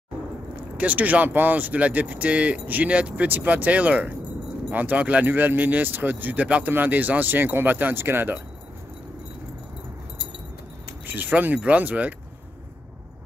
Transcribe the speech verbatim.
Qu'est-ce que j'en pense de la députée Ginette Petitpas-Taylor en tant que la nouvelle ministre du département des anciens combattants du Canada? She's from New Brunswick.